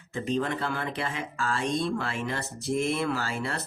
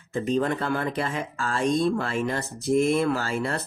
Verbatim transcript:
तो D one का मान क्या है, आई माइनस जे माइनस